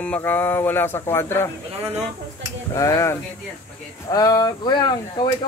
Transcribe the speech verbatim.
makawala sa kwadra. Ayan. Ah, uh, kuya, kaway